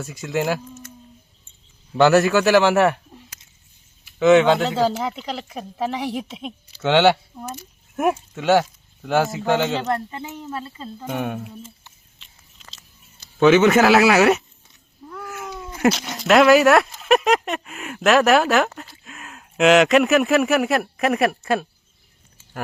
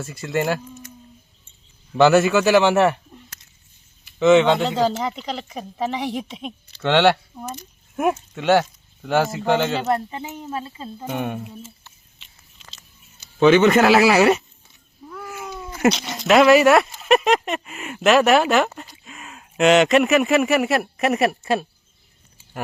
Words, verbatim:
शिकशील ना बांधा शिकवतेला बांधा होय बांधा दोन हाती काल खणता नाही येते कोणाला तुला तुला शिकवा लागेल बांधता नाही मला खणता नाही पोरीबुल खेळा लागला रे दा बाई दा दा दा दा खन खन खन खन खन खन खन खन